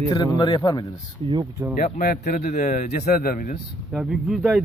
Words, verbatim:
Bunları yapar mıydınız? Yok canım. Yapmaya tereddüt cesaret eder miydiniz? Ya bir Gülday'dı.